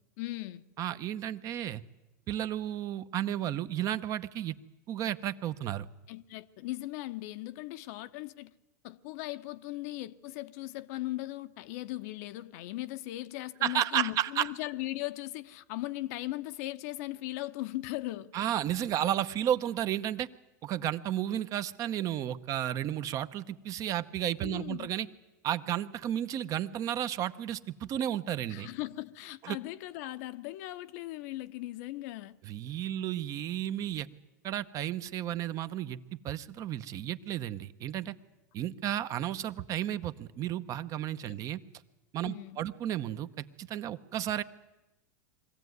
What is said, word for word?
హ్మ్. ఆ! ఏంటంటే పిల్లలు అనేవాళ్ళు ఇలాంటి వాటికి ఎక్కువగా అట్రాక్ట్ అవుతున్నారు. అట్రాక్ట్. నిజమే అండి. ఎందుకంటే షార్ట్ అండ్ స్వీట్ తక్కువగా అయిపోతుంది. ఎక్కువ సేపు చూసే పనుండదు. టై ఏదో వీళ్ళేదో టైం ఏదో సేవ్ చేస్తున్నట్టు ముప్పై నిమిషాలు వీడియో చూసి, అమ్మో! నేను టైమ్ అంతా సేవ్ చేశాను ఫీల్ అవుతూ ఉంటారు. ఆ! నిజంగా అలా అలా ఫీల్ అవుతుంటారు. ఏంటంటే ఒక గంట మూవీని కాస్త నేను ఒక రెండు, మూడు షార్ట్‌లు తిప్పేసి హ్యాపీగా హ్మ్. అయిపోయిందనుకుంటారు గానీ, ఆ గంటకు మించి గంటన్నర షార్ట్ వీడియోస్ తిప్పుతూనే ఉంటారండి. ఇప్పుడు అదే కదా! అది అర్థం కావట్లేదు వీళ్ళకి నిజంగా. వీళ్ళు ఏమి ఎక్కడ టైమ్ సేవ్ అనేది మాత్రం ఎట్టి పరిస్థితిలో వీళ్ళు చెయ్యట్లేదండి. ఏంటంటే, ఇంకా అనవసరపు టైం అయిపోతుంది. మీరు బాగా గమనించండి. మనం హ్మ్. పడుకునే ముందు ఖచ్చితంగా ఒక్కసారి